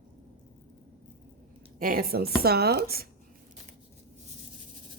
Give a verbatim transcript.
Add some salt.